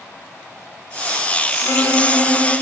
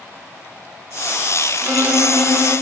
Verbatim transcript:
(no speech)